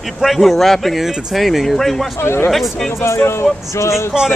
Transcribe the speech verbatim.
we were rapping and entertaining. Mexicans and so forth.